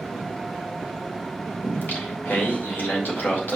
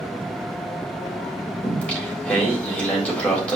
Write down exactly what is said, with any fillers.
Hej, jag gillar inte att prata.